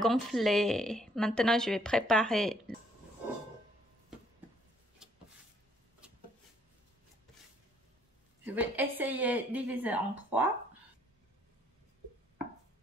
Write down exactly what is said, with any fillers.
gonfler. Maintenant, je vais préparer. Je vais essayer de diviser en trois.